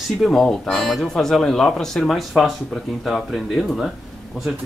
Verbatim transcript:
Si bemol, tá? Mas eu vou fazer ela em Lá para ser mais fácil para quem está aprendendo, né? Com certeza.